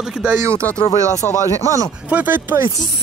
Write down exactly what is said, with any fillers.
que daí o trator veio lá salvar a gente. Mano, foi feito pra isso.